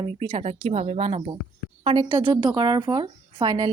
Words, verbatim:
আমি পিঠাটা কিভাবে বানাবো। অনেকটা যুদ্ধ করার পর ফাইনালি